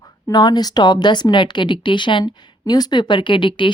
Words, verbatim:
non stop दस minute के dictation, newspaper के डिक्टेशन